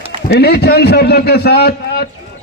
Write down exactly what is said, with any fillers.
इन्हीं चंद शब्दों के साथ